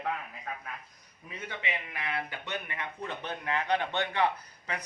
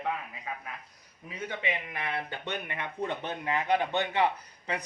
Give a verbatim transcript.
บ้างนะครับนะตรงนี้ก็จะเป็นดับเบิลนะครับคู่ดับเบิลนะก็ดับเบิลก็